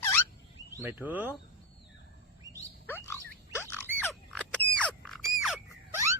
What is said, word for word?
Mithu